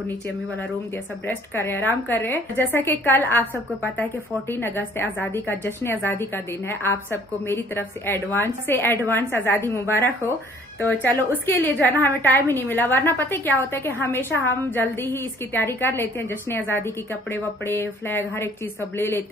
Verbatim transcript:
नीचे अम्मी वाला रूम दिया, सब रेस्ट कर रहे हैं, आराम कर रहे हैं। जैसा कि कल आप सबको पता है कि चौदह अगस्त आजादी का जश्न आजादी का दिन है। आप सबको मेरी तरफ से एडवांस से एडवांस आजादी मुबारक हो। तो चलो उसके लिए जो है ना हमें टाइम ही नहीं मिला, वरना पता है क्या होता है कि हमेशा हम जल्दी ही इसकी तैयारी कर लेते हैं, जश्न आजादी की कपड़े वपड़े फ्लैग हर एक चीज सब ले लेते हैं।